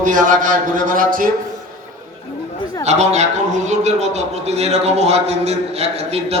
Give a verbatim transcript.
এলাকায় ঘুরে বেড়াচ্ছি এবং এখন হুজুরদের মতো প্রতিদিন এরকম হয় তিন দিন তিনটা